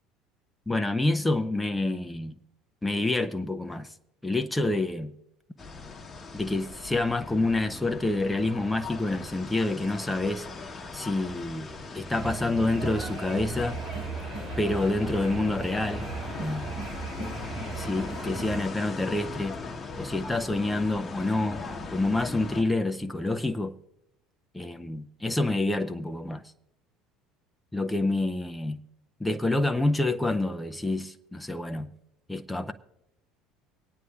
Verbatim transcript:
Bueno, a mí eso me, me divierte un poco más. El hecho de, de que sea más como una suerte de realismo mágico en el sentido de que no sabes si está pasando dentro de su cabeza, pero dentro del mundo real, si, que sea en el plano terrestre, o si está soñando o no, como más un thriller psicológico, eh, eso me divierte un poco más. Lo que me descoloca mucho es cuando decís, no sé, bueno, esto ha pasado.